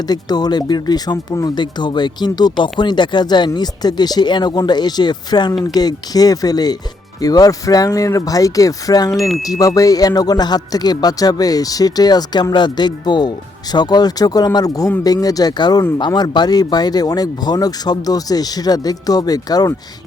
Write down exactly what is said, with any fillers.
দেখতে হলে ভিডিওটি সম্পূর্ণ দেখতে হবে। কিন্তু তখনই দেখা যায় নিচ থেকে সেই অ্যানাকোন্ডা এসে ফ্র্যাঙ্কলিনকে খেয়ে ফেলে। এবার ফ্র্যাঙ্কলিনের ভাইকে ফ্র্যাঙ্কলিন কিভাবে অ্যানাকোন্ডার হাত থেকে বাঁচাবে সেটাই আজকে আমরা দেখব। সকাল সকাল আমার ঘুম ভেঙে যায়, কারণ আমার বাড়ির বাইরে অনেক ভয়ানক শব্দ হচ্ছে, সেটা দেখতে হবে। কারণ